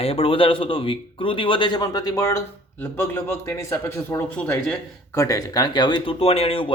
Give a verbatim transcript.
એ બળ વધારશો તો વિકૃતિ વધે છે, પણ પ્રતિબળ લગભગ લગભગ તેની સાપેક્ષે થોડુંક શું થાય છે, ઘટે છે, કારણ કે હવે તૂટવાની અણી ઉપર